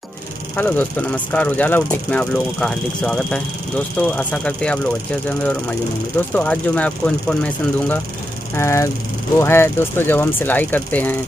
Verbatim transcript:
Hello दोस्तों, नमस्कार। उजाला boutique में आप लोगों का हार्दिक स्वागत है। दोस्तों आशा करते हैं आप लोग अच्छे होंगे और मजे में होंगे। दोस्तों आज जो मैं आपको इन्फॉर्मेशन दूंगा वो है दोस्तों, जब हम सिलाई करते हैं